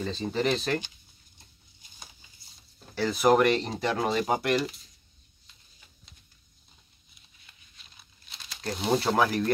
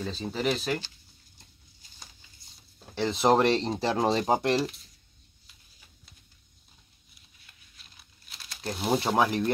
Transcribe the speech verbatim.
que les interese, el sobre interno de papel, que es mucho más liviano.